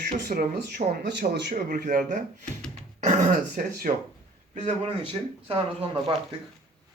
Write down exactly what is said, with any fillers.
Şu sıramız çoğunlukla çalışıyor, öbürkülerde ses yok. Biz de bunun için sağına soluna baktık.